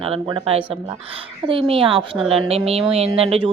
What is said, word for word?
అదని కూడా పాయసంలా అది మీ ఆప్షనల్ అండి. మేము ఏంటంటే